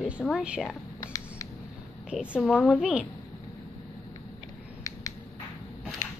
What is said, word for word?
Here's the mine shaft. Okay, some more Levine.